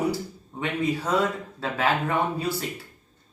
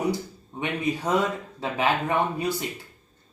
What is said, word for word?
when we heard the background music.